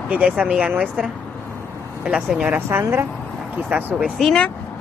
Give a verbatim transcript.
que ella es amiga nuestra, la señora Sandra. Aquí está su vecina.